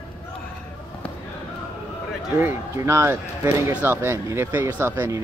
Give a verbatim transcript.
You're, you're not fitting yourself in. You need to fit yourself in. You